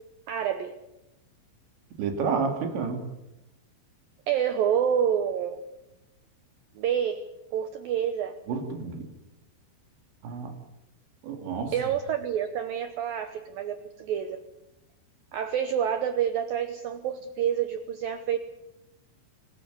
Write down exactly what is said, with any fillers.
Árabe. Letra A, africano. Errou. B, portuguesa. Português. Ah, nossa. Eu não sabia, eu também ia falar África, mas é portuguesa. A feijoada veio da tradição portuguesa de cozinhar feito